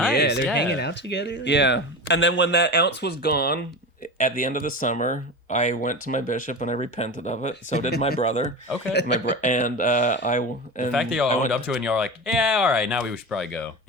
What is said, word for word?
Nice, yeah, they're yeah. hanging out together. Yeah. And then when that ounce was gone at the end of the summer, I went to my bishop and I repented of it. So did my brother. Okay. My bro- and uh, I. And the fact that y'all owned up to it and y'all were like, yeah, all right, now we should probably go.